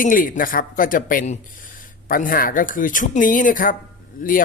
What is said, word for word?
จิ้งหรีดนะครับก็จะเป็นปัญหาก็คือชุดนี้นะครับเรียก